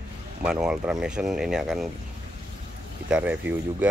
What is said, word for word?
manual transmission ini akan kita review juga.